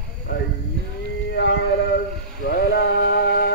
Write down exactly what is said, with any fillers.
حي على الصلاة.